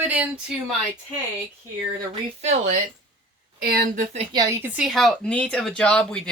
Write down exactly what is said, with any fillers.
Put into my tank here to refill it. And the thing, yeah, you can see how neat of a job we did.